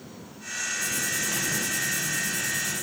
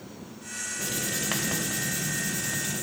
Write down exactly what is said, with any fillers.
(no speech)